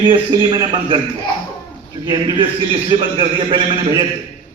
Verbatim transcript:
MBBS के लिए मैंने बंद कर दिया, क्योंकि एमबीबीएस के लिए इसलिए बंद कर दिया, पहले मैंने भेजे थे